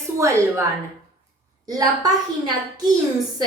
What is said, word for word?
resuelvan la página quince